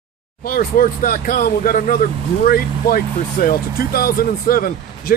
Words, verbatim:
Power Sports dot com, we've got another great bike for sale. It's a two thousand seven